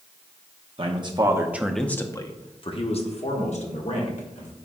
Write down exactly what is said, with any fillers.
Simon's father turned instantly, for he was the foremost in the rank,